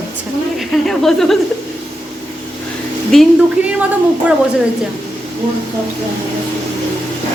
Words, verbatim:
বসে বসে দিন দুঃখিনীর মতো মুখ করে বসে রয়েছে।